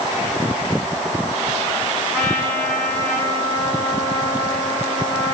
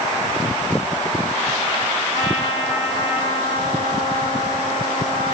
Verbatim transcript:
(no speech)